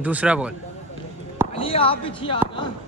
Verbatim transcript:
दूसरा बॉल। अली आप पीछे आना।